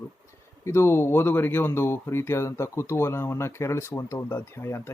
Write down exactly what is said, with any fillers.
ಇದು ಓದುಗರಿಗೆ ಒಂದು ರೀತಿಯಾದಂಥ ಕುತೂಹಲವನ್ನು ಕೆರಳಿಸುವಂಥ ಒಂದು ಅಧ್ಯಾಯ ಅಂತ